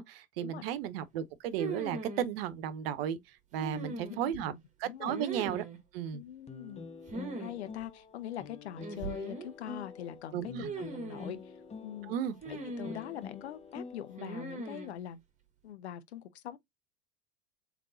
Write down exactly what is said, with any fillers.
Thì Đúng mình rồi. thấy mình học được một cái điều đó là cái Ừm. tinh thần đồng đội và mình phải Ừm. phối hợp, kết nối với nhau đó. Ừm. Ừm. Ừm, hay vậy ta! Có nghĩa là cái trò Ừm chơi, ơ, kéo hứm. co thì là cần Đúng cái tinh thần đồng rồi. đội. Ừm, Ờ. vậy thì từ đó là bạn có áp dụng vào những cái, Ừm. gọi là, ừm, vào trong cuộc sống